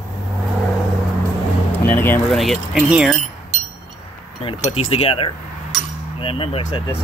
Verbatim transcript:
And then again, we're going to get in here. We're going to put these together. And then remember I said this